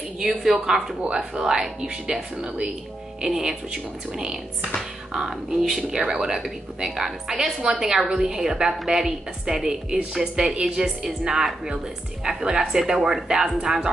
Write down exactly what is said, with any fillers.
you feel comfortable, I feel like you should definitely enhance what you want to enhance. Um, and you shouldn't care about what other people think, honestly. I guess one thing I really hate about the baddie aesthetic is just that it just is not realistic. I feel like I've said that word a thousand times already.